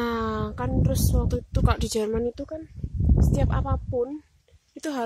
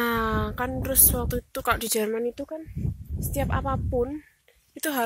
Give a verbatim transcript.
Nah kan terus waktu itu kalau di Jerman itu kan setiap apapun itu harus